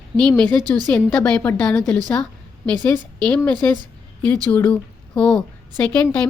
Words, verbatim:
నీ మెసేజ్ చూసి ఎంత భయపడ్డానో తెలుసా? మెసేజ్? ఏం మెసేజ్? ఇది చూడు. ఓ సెకండ్ టైం